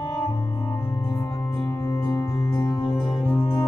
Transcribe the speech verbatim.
(no speech)